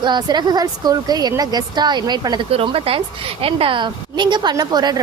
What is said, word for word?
சிறகுகள் ஸ்கூலுக்கு என்ன கெஸ்ட்டாக இன்வைட் பண்ணதுக்கு ரொம்ப தேங்க்ஸ். அண்ட் நீங்கள் பண்ண போகிற